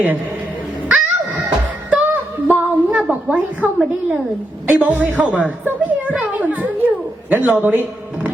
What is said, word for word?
อ้าวก็บองอะบอกว่าให้เข้ามาได้เลยไอ้บองให้เข้ามาโซพี่รอเหมือนฉันอยู่งั้นรอตรงนี้